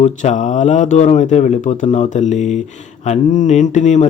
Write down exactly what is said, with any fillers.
చాలా దూరం అయితే వెళ్ళిపోతున్నావు తల్లి, అన్నింటినీ